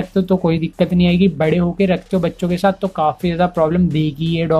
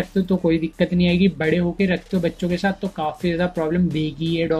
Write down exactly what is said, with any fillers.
तो, तो कोई दिक्कत नहीं आएगी। बड़े होके रखते हो बच्चों के साथ तो काफ़ी ज़्यादा प्रॉब्लम देगी ये डॉग।